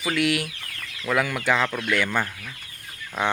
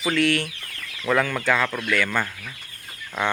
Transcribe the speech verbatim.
hopefully walang magkakaproblema.